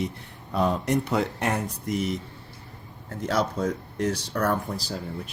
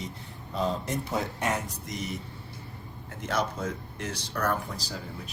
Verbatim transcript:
uh, input and the and the output is around zero point seven, which